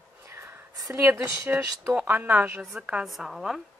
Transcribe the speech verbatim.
Следующее, что она же заказала,